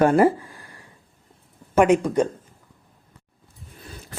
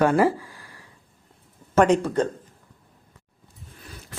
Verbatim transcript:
படைப்புகள்.